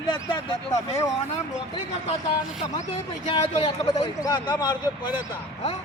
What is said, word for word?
તમે ઓના નોકરી કરતા હતા અને તમારે પૈસા આવ્યો એટલા બધા પૈસા હતા મારજો પડ્યા હતા.